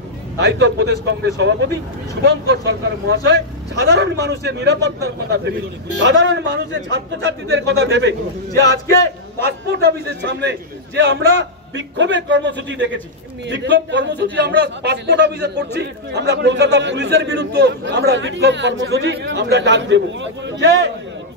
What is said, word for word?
দায়িত্ব প্রদেশ কংগ্রেস সভাপতি শুভঙ্কর সরকার মহাশয় সাধারণ মানুষের নিরাপত্তার কথা ভেবে, সাধারণ মানুষের ছাত্রছাত্রীদের কথা ভেবে যে আজকে পাসপোর্ট অফিসের সামনে যে আমরা বিক্ষোভের কর্মসূচি দেখেছি, বিক্ষোভ কর্মসূচি আমরা পাসপোর্ট অফিসে করছি, আমরা কলকাতা পুলিশের বিরুদ্ধে আমরা বিক্ষোভ কর্মসূচি আমরা ডাক দেব যে